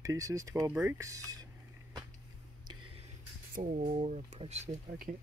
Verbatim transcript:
pieces, twelve breaks for a price if I can't